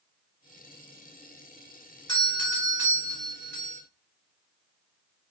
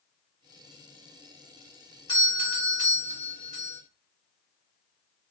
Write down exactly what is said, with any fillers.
(no speech)